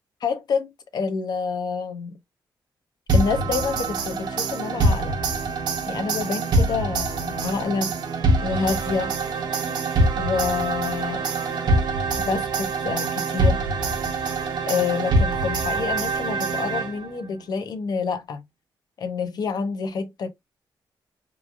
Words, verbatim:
حتّة ال الناس دايمًا بتت بتشوف إن أنا عاقلة، يعني أنا بابان كده عاقلة وهادية و باسكت كتير، آآ لكن في الحقيقة الناس لمّا بتقرّب منّي بتلاقي إن لأ، إن في عندي حتّة